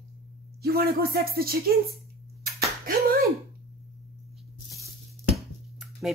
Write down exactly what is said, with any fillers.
You want to go sex the chickens? Come on.